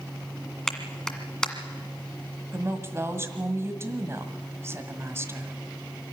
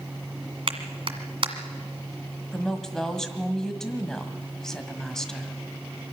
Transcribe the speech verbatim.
"Promote those whom you do know," said the master.